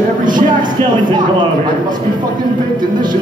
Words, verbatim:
Every Jack Skellington, come on over here. I must be fucking baked in this shit.